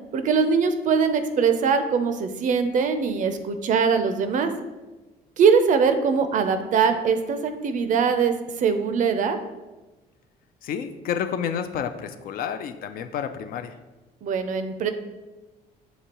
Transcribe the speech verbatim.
porque los niños pueden expresar cómo se sienten y escuchar a los demás. ¿Quieres saber cómo adaptar estas actividades según la edad? ¿Sí? ¿Qué recomiendas para preescolar y también para primaria? Bueno, en pre-